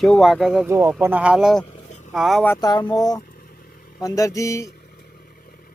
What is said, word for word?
કેવું વાગે છે જો પણ હાલ આવા વાતાવરણમાં અંદરથી